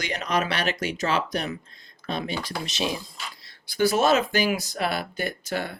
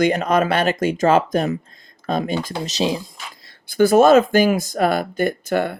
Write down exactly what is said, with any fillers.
and automatically drop them um, into the machine. So there's a lot of things uh, that uh,